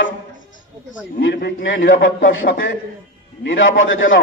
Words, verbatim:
নির্বিঘ্নে নিরাপত্তার সাথে নিরাপদে যেন